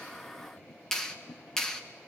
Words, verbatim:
(no speech)